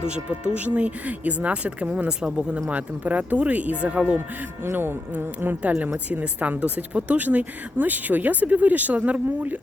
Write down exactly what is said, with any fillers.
дуже потужний, і з наслідками у мене, слава Богу, немає температури, і загалом ну, ментально-емоційний стан досить потужний. Ну що, я собі вирішила нормуль,